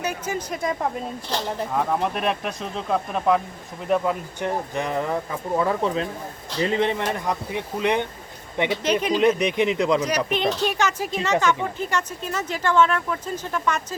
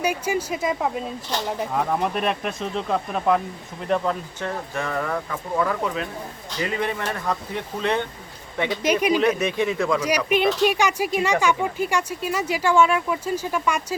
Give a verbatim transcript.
দেখছেন সেটাই পাবেন ইনশাআল্লাহ। দেখেন আর আমাদের একটা সুযোগ আপনারা পান, সুবিধা পান হচ্ছে যারা কাপড় অর্ডার করবেন ডেলিভারি ম্যানের হাত থেকে খুলে প্যাকেট থেকে খুলে দেখে নিতে পারবেন যে প্রিন্ট ঠিক আছে কিনা, কাপড় ঠিক আছে কিনা, যেটা অর্ডার করছেন সেটা পাচ্ছেন